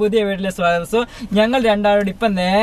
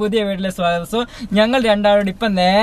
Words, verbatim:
പുതിയ വീട്ടിലെ സ്വാഗതം. സോ ഞങ്ങൾ രണ്ടാളോട് ഇപ്പൊ